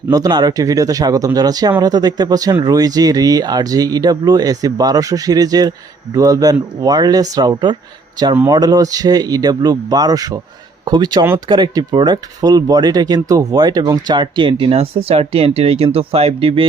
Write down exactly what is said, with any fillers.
নতুন আরো একটি ভিডিওতে স্বাগতম জানাচ্ছি। আমার হাতে দেখতে পাচ্ছেন রুইজি রি আরজি ইডাব্লিউ এসি বারোশো সিরিজের ডুয়াল ব্যান্ড ওয়্যারলেস রাউটার, যার মডেল হচ্ছে ইডাব্লিউ বারোশো। খুবই চমৎকার একটি প্রোডাক্ট। ফুল বডিটা কিন্তু হোয়াইট এবং চারটি অ্যান্টিনা আছে। চারটি অ্যান্টিনায় কিন্তু ফাইভ ডিবি